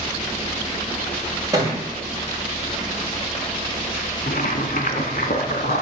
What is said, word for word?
(no speech)